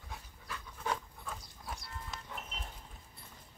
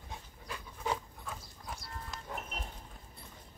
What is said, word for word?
(no speech)